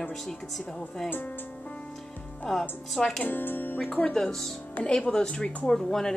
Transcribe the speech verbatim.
over so you can see the whole thing. Uh, so I can record those, enable those to record one at